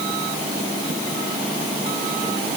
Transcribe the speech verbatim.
(no speech)